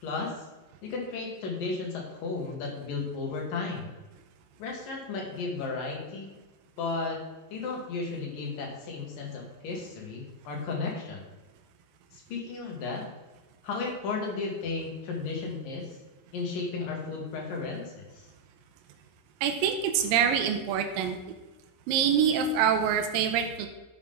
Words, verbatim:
Plus, you can create traditions at home that build over time. Restaurants might give variety, but they don't usually give that same sense of history or connection. Speaking of that, how important do you think tradition is in shaping our food preferences? I think it's very important. Many of our favorite